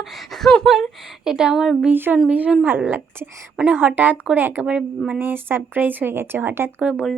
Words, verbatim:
আমার এটা আমার ভীষণ ভীষণ ভালো লাগছে, মানে হঠাৎ করে একেবারে মানে সারপ্রাইজ হয়ে গেছে, হঠাৎ করে বলল